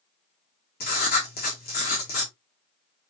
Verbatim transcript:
(no speech)